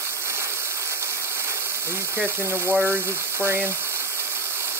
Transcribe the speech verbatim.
Are you catching the water as it's spraying?